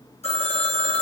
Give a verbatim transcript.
(no speech)